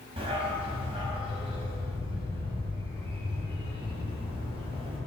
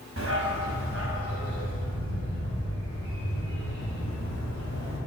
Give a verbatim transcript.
(no speech)